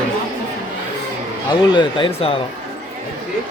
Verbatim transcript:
அவுள் தயிர் சாதம்